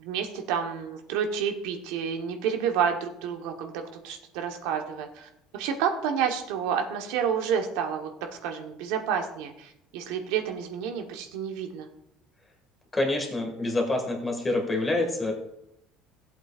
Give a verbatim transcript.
Вместе там устроить чаепитие, не перебивать друг друга, когда кто-то что-то рассказывает. Вообще, как понять, что атмосфера уже стала, вот так скажем, безопаснее, если при этом изменений почти не видно? Конечно, безопасная атмосфера появляется,